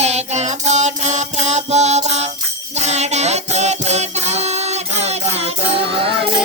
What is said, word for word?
వేగమున ప్రభువా నడచెదను